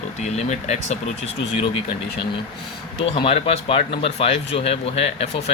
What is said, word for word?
होती है, limit x approaches to zero की कंडीशन में। तो हमारे पास पार्ट नंबर फाइव जो है वो है एफ ऑफ